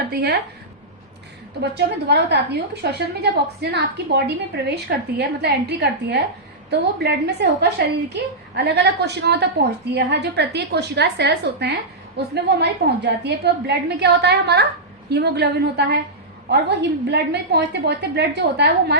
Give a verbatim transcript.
करती है। तो बच्चों में दोबारा बताती हूँ कि श्वसन में जब ऑक्सीजन आपकी बॉडी में प्रवेश करती है, मतलब एंट्री करती है, तो वो ब्लड में से होकर शरीर की अलग अलग कोशिकाओं तक पहुंचती है। जो प्रत्येक कोशिका सेल्स होते हैं उसमें वो हमारी पहुंच जाती है। तो ब्लड में क्या होता है, हमारा हीमोग्लोबिन होता है, और वो ब्लड में पहुंचते पहुंचते ब्लड जो होता है वो हमारे